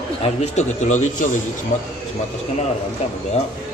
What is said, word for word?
Has visto que te lo he dicho que se me, se me atasca la garganta, ¿verdad?